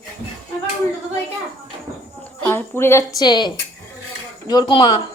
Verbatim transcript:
আর পুড়ে যাচ্ছে জোর কমা।